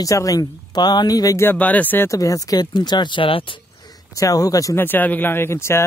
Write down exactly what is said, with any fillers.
चल रही पानी भैया बारिश से तो भैंस के तीन चार चरत चाहे का चुना चाहे बिकला लेकिन चाय